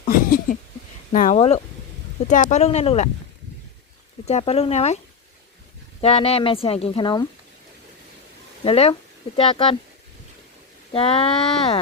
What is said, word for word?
หนาววะลูกพี่จ่าป้าลุงแน่ลูกล่ะพี่จ่าป้าลุงแน่ไว้จ่าแน่แม่เชียร์กินขนมเร็วๆพี่จ่าก่อนจ้า